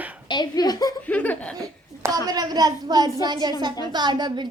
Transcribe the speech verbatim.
Kamera biraz Spiderman göstermek daha da bir